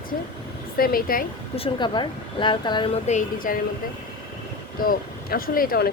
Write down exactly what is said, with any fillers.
Same এইটাই cushion cover লাল কালারের মধ্যে, এই ডিজাইনের মধ্যে। তো আসলে এটা অনেক